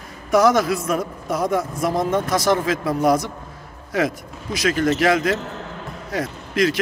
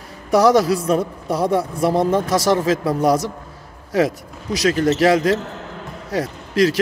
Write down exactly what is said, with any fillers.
Daha da hızlanıp daha da zamandan tasarruf etmem lazım. Evet, bu şekilde geldim. Evet, bir kez